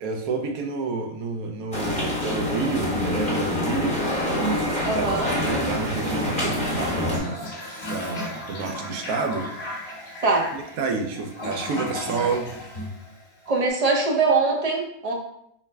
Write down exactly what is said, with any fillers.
Eu soube que no, no, no, no Rio, no Brasil, Aham. na parte aqui da, do norte do estado, como é Tá. que tá aí? Chu- A chuva, tá sol? Começou a chover ontem. on-